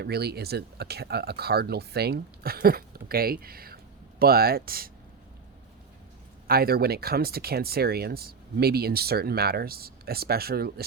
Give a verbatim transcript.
It really isn't a, a cardinal thing, okay? But either when it comes to Cancerians, maybe in certain matters, especially